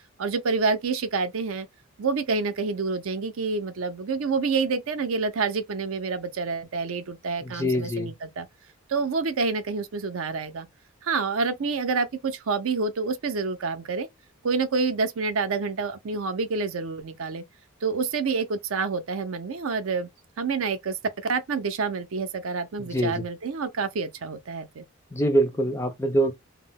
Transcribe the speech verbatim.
और जो परिवार की शिकायतें हैं, वो भी कहीं न कहीं दूर हो जाएँगी कि मतलब क्योंकि वो भी यही देखते हैं ना कि लेथार्जिक बने में मेरा बच्चा रहता है, लेट उठता है, काम जी, समय से जी। नहीं करता, तो वो भी कहीं न कहीं उसमें सुधार आएगा। हाँ, और अपनी अगर आपकी कुछ हॉबी हो तो उस पे ज़रूर काम करें। कोई न कोई दस मिनट, आधा घंटा अपनी हॉबी के लिए ज़रूर निकालें। तो उससे भी एक उत्साह होता है मन में और हमें ना एक सकारात्मक दिशा मिलती है, सकारात्मक जी, विचार जी। मिलते हैं और काफ़ी अच्छा होता है फिर। जी, बिल्कुल, आपने जो